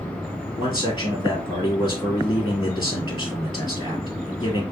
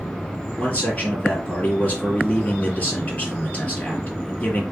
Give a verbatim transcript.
One section of that party was for relieving the dissenters from the Test Act, giving